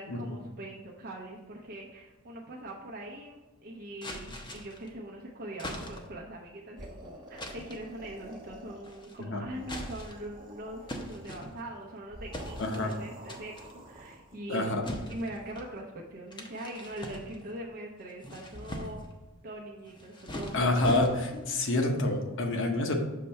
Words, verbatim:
como súper intocables, porque uno pasaba por ahí y, y yo que sé, uno se codiaba con, con las amiguitas y como, ¿de quiénes son esos? Y todos son como, ah, no, son los, los de avanzados, son los de quinto, de este, y, y me da que retrospectivo me dice, ay, no, el del quinto semestre está todo, todo niñito, todo. Ajá, cierto. A mí, a mí me